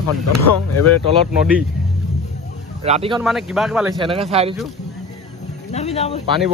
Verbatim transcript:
দলং এবাৰে তলত নদী ৰাতিখন মানে কিবা কিবা লাগিছে এনেকৈ চাই দিছোঁ পানী